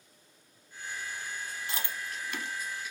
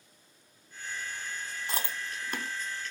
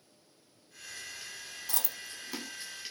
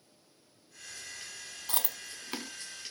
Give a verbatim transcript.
(no speech)